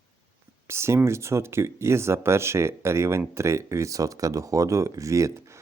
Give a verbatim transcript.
сім відсотків і за перший рівень три відсотки доходу від